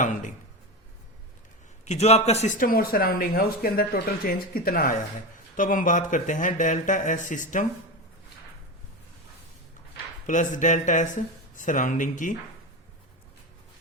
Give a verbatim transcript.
Surrounding कि जो आपका सिस्टम और सराउंडिंग है उसके अंदर टोटल चेंज कितना आया है। तो अब हम बात करते हैं delta S system plus delta S surrounding की